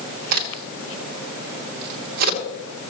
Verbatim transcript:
(no speech)